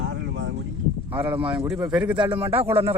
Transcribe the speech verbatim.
ஆறளமாயங்குடி ஆறளமாயங்குடி இப்போ பெருக்கு தள்ள மாட்டா குளம்